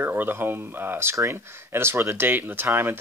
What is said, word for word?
or the home uh, screen, and it's where the date and the time and